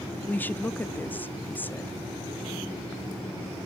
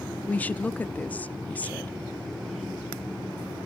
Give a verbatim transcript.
"We should look at this," he said.